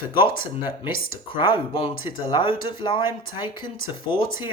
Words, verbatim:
forgotten that Mister Crow wanted a load of lime taken to forty